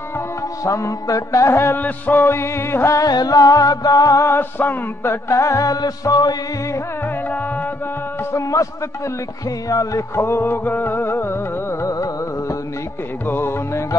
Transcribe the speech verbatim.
संत टहल सोई है लागा, संत टहल सोई है लागा, इस मस्तक लिखियां लिखोग नीके गोन